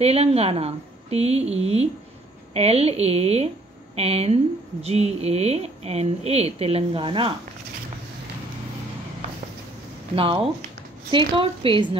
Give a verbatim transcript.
Telangana, T E L A N G A N A, Telangana. Now take out page number